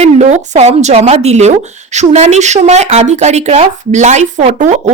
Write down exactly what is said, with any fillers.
লোক ফর্ম জমা দিলেও শুনানির সময় আধিকারিকরা লাইভ ফটো ও